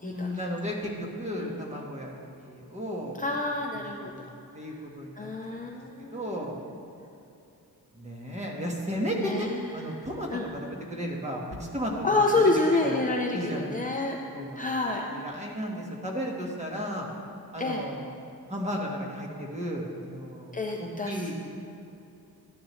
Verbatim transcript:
映画。なので、結局卵焼きをああ、なるほど。っていうことを言っうたりしたんですけーん。ど、ねえ、いや、せめてね、あの、トマトとか食べてくれれば、プチトマトとかああ、そうですよね、入れられるけどいいじゃないですか。ね。そう、は嫌いなんですよ。食べるとしたら、あい。ええ。の、ハンバーガーの中に入ってる、あの、おっええ、だきいす